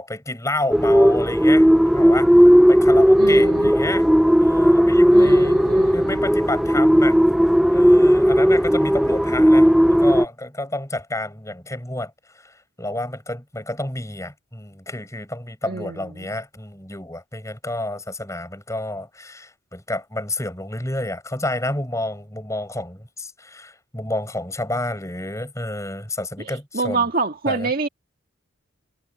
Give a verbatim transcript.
ไปกินเหล้าเมาอะไรเงี้ยบอกว่าไปคาราโอเกะอย่างเงี้ยไม่อยู่ในไม่ปฏิบัติธรรมนะอันนั้นก็จะมีตำรวจพระนะก็ก็ต้องจัดการอย่างเข้มงวดเราว่ามันก็มันก็ต้องมีอ่ะอืมคือคือต้องมีตำรวจเหล่านี้อืมอยู่อ่ะไม่งั้นก็ศาสนามันก็เหมือนกับมันเสื่อมลงเรื่อยๆอ่ะเข้าใจนะมุมมองมุมมองของมุมมองของชาวบ้านหรือเออศาสนิกชมุมนมองของคนไม่มี